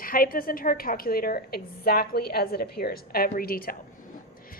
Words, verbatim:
type this into our calculator exactly as it appears, every detail.